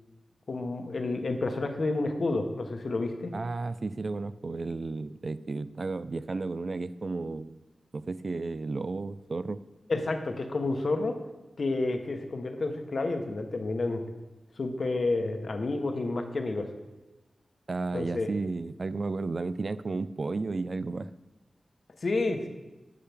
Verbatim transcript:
Un- el, el personaje de un escudo, no sé si lo viste. Ah, sí, sí lo conozco. El, el que está viajando con una que es como, no sé si es lobo, zorro. Exacto, que es como un zorro que, que se convierte en su esclavo y al final terminan súper amigos y más que amigos. Ah, y Entonces, así, algo me acuerdo. También tenían como un pollo y algo más. sí,